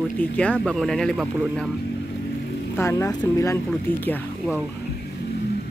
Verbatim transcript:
tiga, bangunannya lima puluh enam, tanah sembilan puluh tiga. Wow.